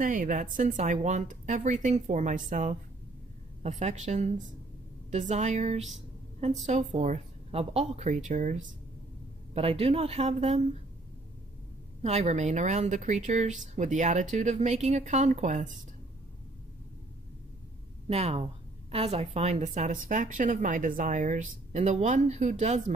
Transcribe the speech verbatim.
Say that since I want everything for myself, affections, desires, and so forth of all creatures, but I do not have them, I remain around the creatures with the attitude of making a conquest. Now, as I find the satisfaction of my desires in the one who does